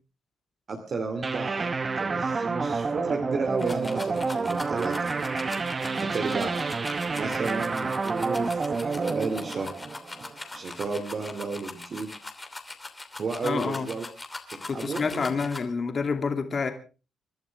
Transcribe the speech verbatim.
حتى لو أنت قعدت بس مش فترة كبيرة أوي يعني مثلًا شهرين تلاتة هترجع مثلًا تقول في خلال شهر، مش هتقعد بقى من أول وجديد. هو آه، أوي آه، بالضبط كنت تتعلم سمعت عنها المدرب برضه بتاعي